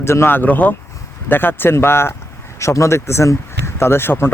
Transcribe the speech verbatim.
জন্য আগ্রহ দেখাচ্ছেন বা স্বপ্ন দেখতেছেন, তাদের স্বপ্নটা